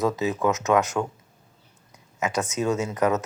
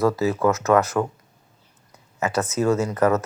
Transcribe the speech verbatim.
যতই কষ্ট আসুক, একটা চিরদিন কারো